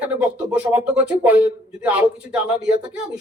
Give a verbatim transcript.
এখানে বক্তব্য সমাপ্ত করছি। পরে যদি আরো কিছু জানার ইয়ে থাকে আমি